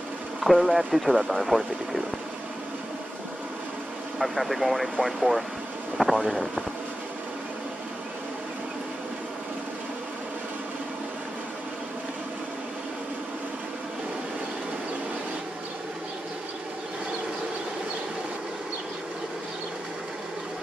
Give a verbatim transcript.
Clear left, two to left on forty fifty-two. I'm going to take one one eight point four. forty hertz.